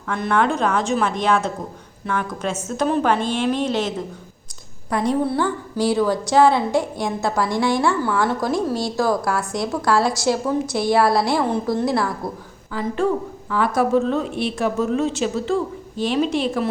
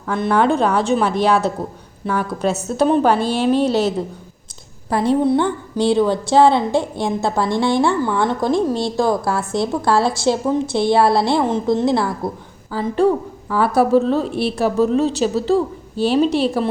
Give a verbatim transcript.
అన్నాడు రాజు మర్యాదకు. నాకు ప్రస్తుతము పని ఏమీ లేదు. పని ఉన్నా మీరు వచ్చారంటే ఎంత పనినైనా మానుకొని మీతో కాసేపు కాలక్షేపం చెయ్యాలనే ఉంటుంది నాకు అంటూ ఆ కబుర్లు ఈ కబుర్లు చెబుతూ ఏమిటి ఇక